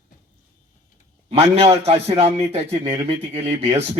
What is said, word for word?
मान्यवर काशीरामनी त्याची निर्मिती केली, बीएसपी